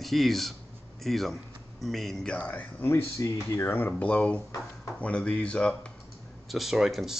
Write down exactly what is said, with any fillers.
he's he's a mean guy. Let me see here. I'm going to blow one of these up just so I can